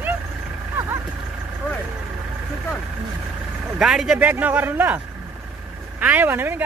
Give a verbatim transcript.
गाडी चाहिँ ब्याक नगर्नु ल आयो भने पनि